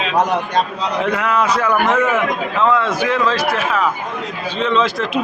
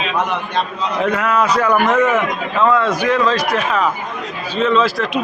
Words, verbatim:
হ্যাঁ আছি আলহামদুলিল্লাহ। আমার জুয়েল ভাইসটা জুয়েল ভাইসটা